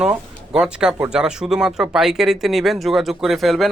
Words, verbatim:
গজ কাপড়, যারা শুধুমাত্র পাইকারিতে নেবেন যোগাযোগ করে ফেলবেন।